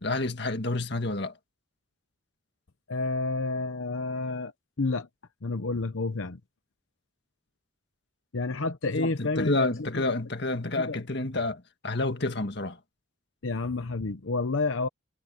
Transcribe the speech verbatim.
الاهلي يستحق الدوري السنه دي ولا لا؟ آه لا، انا بقول لك اهو فعلا. يعني حتى ايه، بالظبط. فاهم انت انت كده انت كده انت كده انت كده كده. اكدت لي ان انت اهلاوي بتفهم بصراحه. يا عم حبيبي والله.